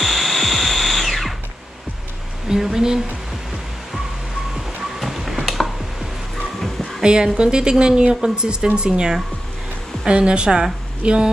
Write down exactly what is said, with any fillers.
Meron yan. Ayan, kung titignan nyo yung consistency niya, ano na siya, yung